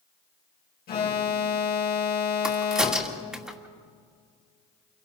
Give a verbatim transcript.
(no speech)